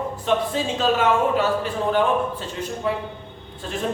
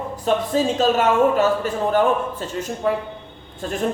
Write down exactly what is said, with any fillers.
सबसे निकल रहा हो, ट्रांसपिरेशन हो रहा हो, सैचुरेशन पॉइंट, सैचुरेशन